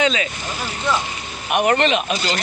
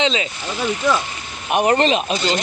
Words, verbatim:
അല്ലേ? ആ കുഴപ്പമില്ല. അത് ചോദിക്കാം.